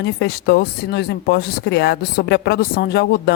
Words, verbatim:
manifestou-se nos impostos criados sobre a produção de algodão